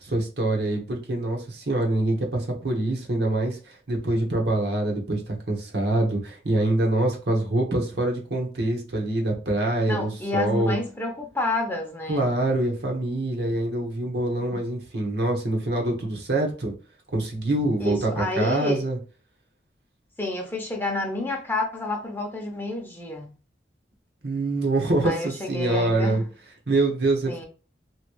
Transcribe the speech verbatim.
sua história aí, porque, nossa senhora, ninguém quer passar por isso, ainda mais depois de ir pra balada, depois de estar cansado, e ainda, nossa, com as roupas fora de contexto ali, da praia, do Não, e as sol. mães preocupadas, né? Claro, e a família, e ainda ouvi um bolão, mas enfim, nossa, e no final deu tudo certo? Conseguiu voltar Isso. pra Aí, casa? sim, eu fui chegar na minha casa lá por volta de meio-dia. Aí Nossa eu cheguei, senhora, meu Deus, você sim.